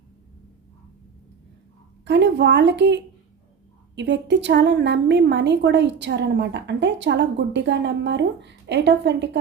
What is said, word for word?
కానీ వాళ్ళకి ఈ వ్యక్తి చాలా నమ్మి మనీ కూడా ఇచ్చారనమాట. అంటే చాలా గుడ్డిగా నమ్మారు. Eight of pentacles